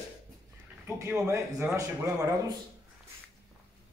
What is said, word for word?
Тук имаме, за наша голяма радост,